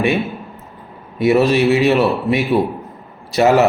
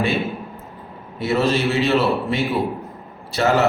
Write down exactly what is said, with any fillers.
ఈరోజు ఈ వీడియోలో మీకు చాలా